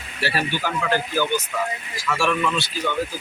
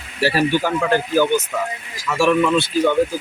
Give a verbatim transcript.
দেখেন দোকানপাটের কি অবস্থা, সাধারণ মানুষ কিভাবে